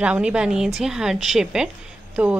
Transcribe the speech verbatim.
Brownie বানিয়েছি heart শেপের। তো